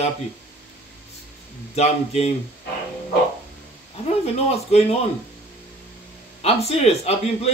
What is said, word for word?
happy. Damn game. I don't even know what's going on. I'm serious. I've been playing.